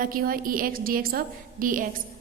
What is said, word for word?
কি হয় ই x D x of D x